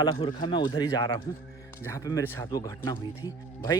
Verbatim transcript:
कालाहुरखा मैं उधर ही जा रहा हूँ जहाँ पे मेरे साथ वो घटना हुई थी। भाई